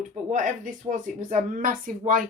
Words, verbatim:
but whatever this was, it was a massive weight